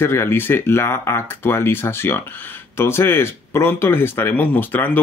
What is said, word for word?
se realice la actualización. Entonces pronto les estaremos mostrando